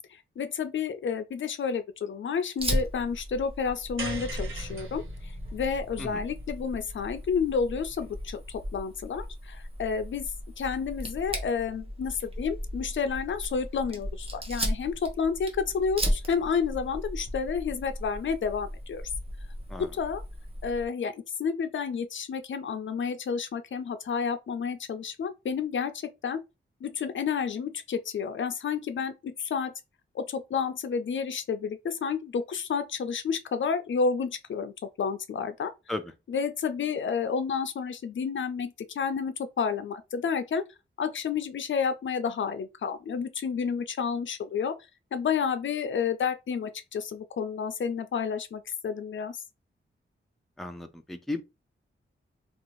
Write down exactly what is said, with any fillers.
Ve tabii, eee, bir de şöyle bir durum var. Şimdi ben müşteri operasyonlarında çalışıyorum ve Hı hı. özellikle bu mesai günümde oluyorsa bu ça toplantılar, eee, biz kendimizi, emm, nasıl diyeyim, müşterilerden soyutlamıyoruz da. Yani hem toplantıya katılıyoruz hem aynı zamanda müşterilere hizmet vermeye devam ediyoruz. Bu Ha. da, eee, ya, ikisine birden yetişmek, hem anlamaya çalışmak hem hata yapmamaya çalışmak benim gerçekten bütün enerjimi tüketiyor. Yani, sanki ben üç saat o toplantı ve diğer işle birlikte sanki dokuz saat çalışmış kadar yorgun çıkıyorum toplantılardan Tabii. ve tabii, eee, ondan sonra, işte, dinlenmekti, kendimi toparlamaktı derken akşam hiçbir şey yapmaya da hâlim kalmıyor. Bütün günümü çalmış oluyor. Ya, bayağı bir, eee, dertliyim açıkçası bu konudan. Seninle paylaşmak istedim biraz. Anladım. Peki